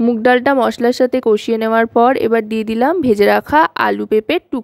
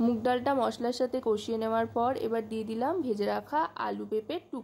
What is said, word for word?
মুগ ডালটা মশলার সাথে কষিয়ে নেওয়ার পর এবার দিয়ে দিলাম ভেজে রাখা আলু পেঁপের টুকরো।